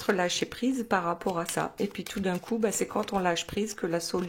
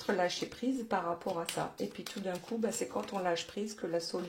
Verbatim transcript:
lâcher prise par rapport à ça. Et puis tout d'un coup, bah, c'est quand on lâche prise que la solution